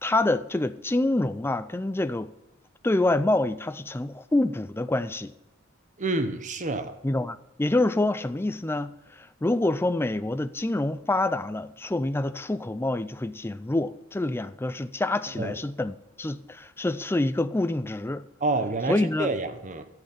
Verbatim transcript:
它的这个金融啊跟这个对外贸易它是成互补的关系，嗯，是啊，你懂吗？也就是说什么意思呢？如果说美国的金融发达了，说明它的出口贸易就会减弱，这两个是加起来是等是是是一个固定值。哦，原来是这样，嗯。